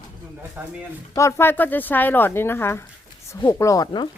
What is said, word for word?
หลอดไฟก็จะใช้หลอดนี้นะคะหกหลอดเนาะ